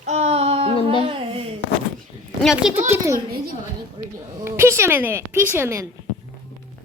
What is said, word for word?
아. 뭔데? 야 키트 키트. 피시맨에 피시맨.